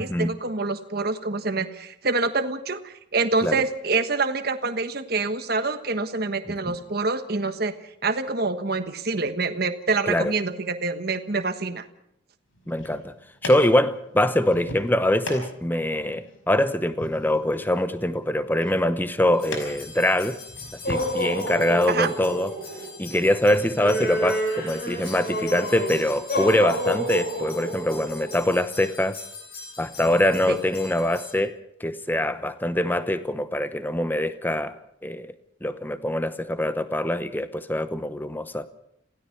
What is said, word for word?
Tengo como los poros, como se me, se me notan mucho. Entonces, claro. esa es la única foundation que he usado que no se me meten en los poros y no se hacen como, como invisible. Me, me, te la claro. recomiendo, fíjate, me, me fascina. Me encanta. Yo igual, base, por ejemplo, a veces me... Ahora hace tiempo que no lo hago, porque lleva mucho tiempo, pero por ahí me maquillo eh, drag, así bien cargado Ajá. con todo. Y quería saber si esa base capaz, como decís, es matificante, pero cubre bastante. Porque, por ejemplo, cuando me tapo las cejas, hasta ahora no tengo una base que sea bastante mate como para que no me humedezca eh, lo que me pongo en la ceja para taparlas y que después se vea como grumosa.